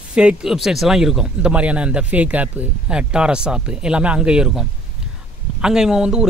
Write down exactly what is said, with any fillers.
Fake வெப்சைட்ஸ்லாம் இருக்கும். இந்த மாதிரியான இந்த ஃபேக் ஆப்பு, டாரஸ் ஆப்பு எல்லாமே அங்கேயே இருக்கும். அங்கே இவன் வந்து ஒரு